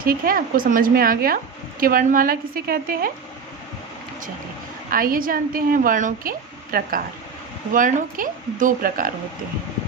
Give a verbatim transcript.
ठीक है, आपको समझ में आ गया कि वर्णमाला किसे कहते हैं। चलिए आइए जानते हैं वर्णों के प्रकार। वर्णों के दो प्रकार होते हैं।